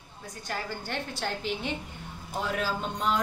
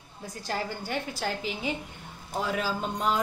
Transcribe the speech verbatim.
बस ये चाय बन जाए फिर चाय पियेंगे और मम्मा